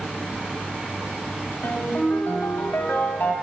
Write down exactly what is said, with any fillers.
(no speech)